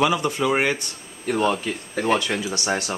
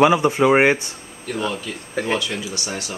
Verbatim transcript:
One of the flow rates, it will get, it will change the size of